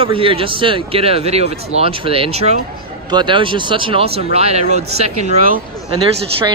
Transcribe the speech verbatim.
over here just to get a video of its launch for the intro, but that was just such an awesome ride. I rode second row, and there's a train